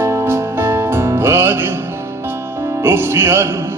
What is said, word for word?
Panie ofiarą